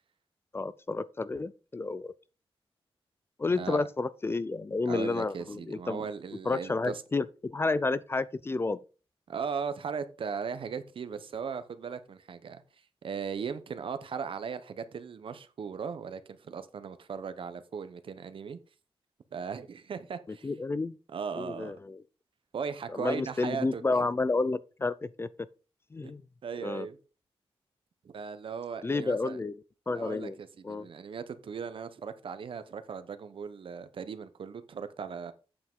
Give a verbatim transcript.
آه، اتفرّجت عليه؟ حلو أوي برضه. قُل لي أنت بقى آه. اتفرّجت إيه، يعني إيه من اللي هاقول لك يا أنا سيدي، أنت ما هو ما ال ال اتفرّجتش على حاجات التص كتير، اتحرقت عليك حاجات كتير واضح. آه، آه، اتحرقت عليّا حاجات كتير، بس هو خُد بالك من حاجة، آآ يمكن آه اتحرق عليّا الحاجات المشهورة، ولكن في الأصل أنا متفرّج على فوق الميتين أنمي. ف ميتين أنمي! إيه آه، آه. ده! ويحك عمّال وأين مستني فيك بقى حياتك؟ وعمّال أقول لك مش عارف إيه. أيوه، آه. أيوه. فاللي هو ليه يعني بقى قُل مثلًا لي بتتفرّج على هاقول لك إيه؟ يا سيدي، من آه. الأنميات الطويلة اللي أنا اتفرّجت عليها، اتفرّجت على Dragon Ball تقريبًا كُلّه، اتفرّجت على